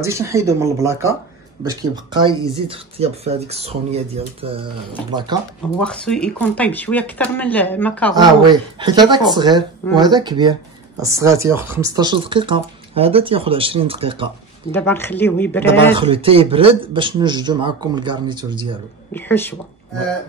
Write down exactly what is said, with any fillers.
غاديش نحيدو من البلاكه باش كيبقى يزيد في الطياب في هذيك السخونيه ديال البلاكه. هو خصو يكون طيب شويه اكثر من المكرونه. اه وي، حيت هذاك صغير وهذا كبير. الصغير تياخذ خمسطاش دقيقه، هذا تياخذ عشرين دقيقه. دابا نخليوه يبرد. دابا نخليوه حتى يبرد باش نوجدو معكم الكارنيتور ديالو الحشوه. آه